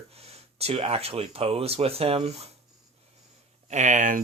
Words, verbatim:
to actually pose with him. And